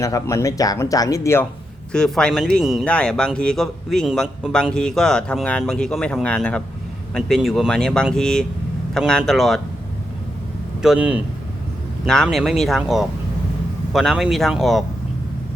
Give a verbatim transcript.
นะครับมันไม่จากมันจากนิดเดียวคือไฟมันวิ่งได้บางทีก็วิ่งบางบางทีก็ทำงานบางทีก็ไม่ทำงานนะครับมันเป็นอยู่ประมาณนี้บางทีทำงานตลอดจนน้ำเนี่ยไม่มีทางออกพอน้ำไม่มีทางออก